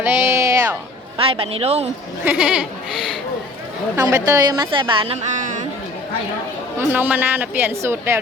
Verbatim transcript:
แล้วป้ายบัตรนี้ลงน้องใบเตยมาใส่บาตรน้ำอาน้องมะนาวน่ะเปลี่ยนสูตรแล้ว